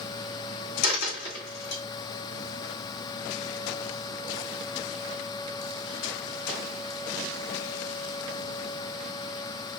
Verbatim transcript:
(no speech)